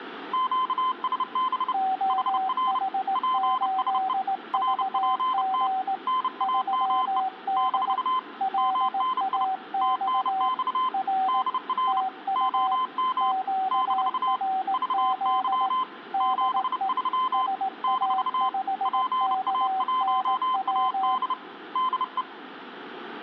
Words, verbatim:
(no speech)